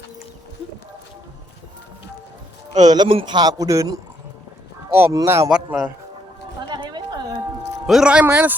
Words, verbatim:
เออแล้วมึงพากูเดินอ้อมหน้าวัดมาตอนแรกให้ไม่เปิดเฮ้ยร้อยไม้นะ